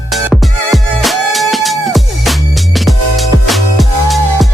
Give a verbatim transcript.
(no speech)